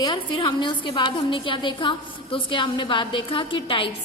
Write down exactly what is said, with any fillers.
फिर हमने उसके बाद हमने क्या देखा, तो उसके हमने बाद देखा कि टाइप्स